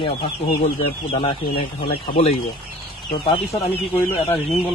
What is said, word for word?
অভ্যাসটো হৈ গ'ল যে দানাখিনি এনেকৈ খাব লাগিব। তো তাৰপিছত আমি কি কৰিলোঁ, এটা ৰিং